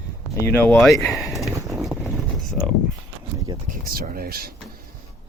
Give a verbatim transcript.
And you know why. So let me get the kickstart out.